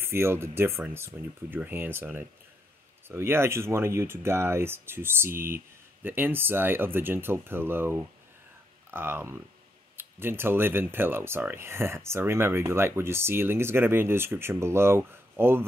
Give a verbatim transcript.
feel the difference when you put your hands on it. So yeah, I just wanted you to guys to see the inside of the Gentle Pillow, um, Gentle Living Pillow, sorry. So remember, if you like what you see, link is going to be in the description below. All